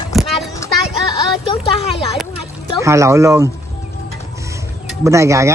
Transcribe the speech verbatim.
À, tay, ơ, ơ, chú cho hai loại luôn hả chú? Hai loại luôn. Bên này gà